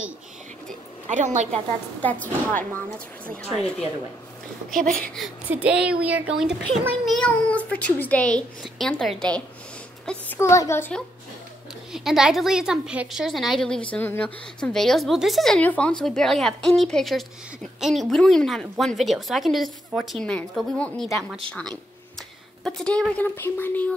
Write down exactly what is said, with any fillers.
I don't like that. That's that's hot, Mom. That's really hot. Turn it the other way. Okay, but today we are going to paint my nails for Tuesday and Thursday. It's the school I go to. And I deleted some pictures and I deleted some, you know, some videos. Well, this is a new phone, so we barely have any pictures and any. We don't even have one video, so I can do this for fourteen minutes, but we won't need that much time. But today we're gonna paint my nails.